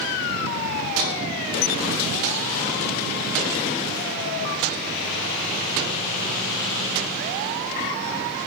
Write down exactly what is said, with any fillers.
(no speech)